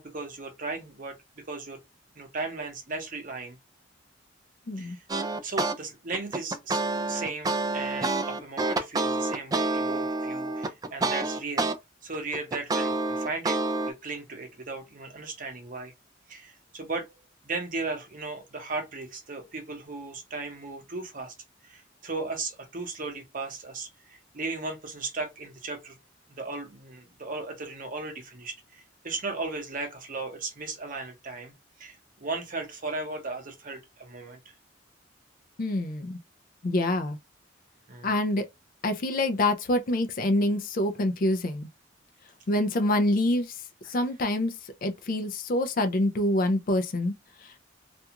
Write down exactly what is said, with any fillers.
because you're trying, but because your you know timelines naturally align. Hmm. So the s- length is s- same, and of a moment feels the same to both of you, and that's rare. So rare that when we find it, we cling to it without even understanding why. So, but then there are you know the heartbreaks, the people whose time moved too fast through us or too slowly past us, leaving one person stuck in the chapter the all mm, the all other you know already finished. It's not always lack of love; it's misaligned time. One felt forever, the other felt a moment. Hmm. Yeah. Mm. And I feel like that's what makes endings so confusing. When someone leaves, sometimes it feels so sudden to one person